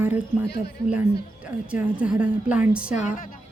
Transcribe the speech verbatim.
भारत माता फुलांच्या झाडा प्लांट्सच्या